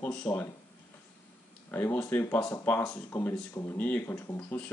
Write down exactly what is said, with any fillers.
console. Aí eu mostrei o passo a passo de como eles se comunicam, de como funciona.